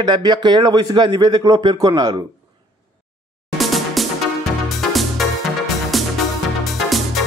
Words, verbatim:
డెబ్బై ఒక్క ఏళ్ల వయసుగా నివేదికలో పేర్కొన్నారు.